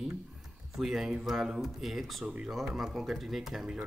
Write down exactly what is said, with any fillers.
vi value x ဆိုပြီးတော့ဒီမှာ concatenate ခံပြီးတော့